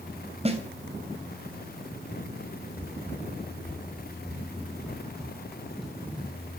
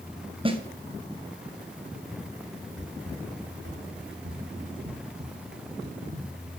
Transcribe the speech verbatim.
(no speech)